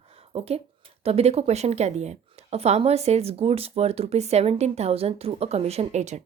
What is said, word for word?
Okay, तो अभी देखो क्वेश्चन क्या दिया है। A farmer sales goods worth rupees seventeen thousand through a commission agent.